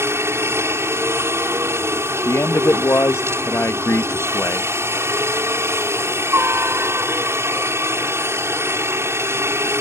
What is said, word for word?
The end of it was that I agreed to sway.